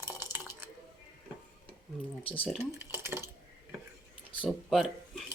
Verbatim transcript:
చూసారా సూపర్.